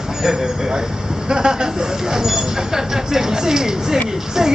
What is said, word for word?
Segui, segui, segui, segui.